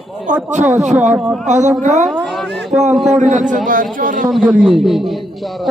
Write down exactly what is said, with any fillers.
अच्छा शॉट आजम का बॉल तोड़ी के लिए।